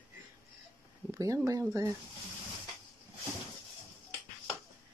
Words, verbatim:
Буян-буянды.